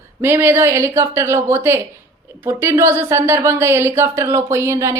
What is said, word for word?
మేమేదో హెలికాప్టర్లో పోతే పుట్టినరోజు సందర్భంగా హెలికాప్టర్లో పోయిండ్రని